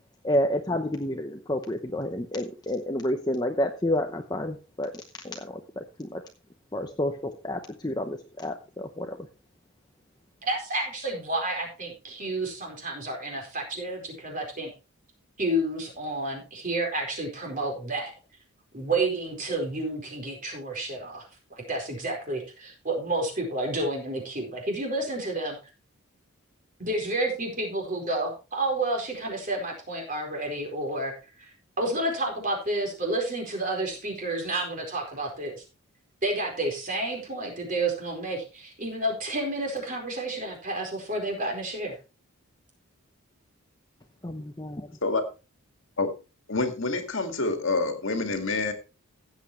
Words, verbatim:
at, at times it can be appropriate to go ahead and, and, and, and race in like that too, I, I find, but I don't expect too much as far as social aptitude on this app, so whatever. That's actually why I think cues sometimes are ineffective, because I think cues on here actually promote that. Waiting till you can get your shit off. Like that's exactly what most people are doing in the queue. Like if you listen to them, there's very few people who go, oh, well, she kind of said my point already, or I was going to talk about this, but listening to the other speakers, now I'm going to talk about this. They got their same point that they was going to make, even though ten minutes of conversation have passed before they've gotten a share. Oh my God. So like, uh, when when it comes to uh, women and men,